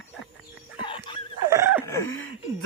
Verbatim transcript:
(no speech)